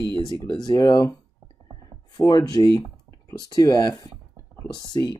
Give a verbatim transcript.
E is equal to zero, four g plus two f plus c